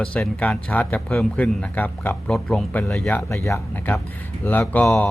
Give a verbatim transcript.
เปอร์เซ็นต์การชาร์จจะเพิ่มขึ้นนะครับกับลดลงเป็นระยะระยะนะครับแล้วก็